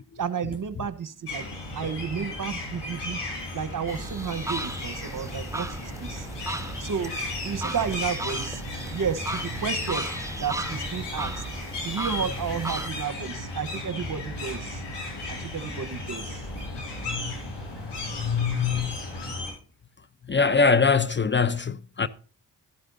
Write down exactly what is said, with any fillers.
And I remember this thing, like I remember vividly, like I was so angry with myself. I was like, what is this? So you see that inner voice, yes, to the question that is being asked, do we all, all have inner voice? I think everybody does. I think everybody does. Yeah, yeah, that's true. That's true. And